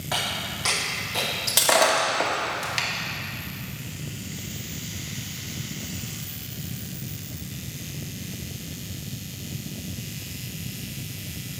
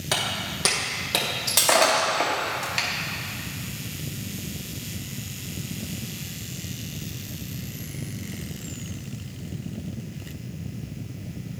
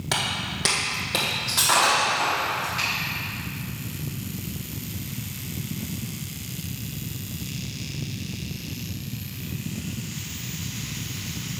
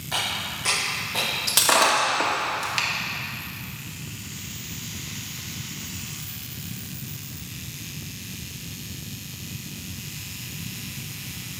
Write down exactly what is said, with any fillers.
(no speech)